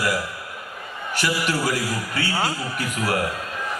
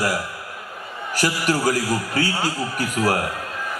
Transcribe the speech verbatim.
ಶತ್ರುಗಳಿಗೂ ಪ್ರೀತಿ ಹುಟ್ಟಿಸುವ